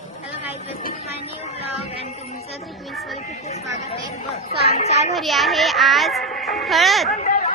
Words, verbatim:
Hello guys, welcome to my new blog आणि तुमचं त्रिक्विन्समध्ये खूप खूप स्वागत आहे. सो आमच्या घरी आहे आज हळद.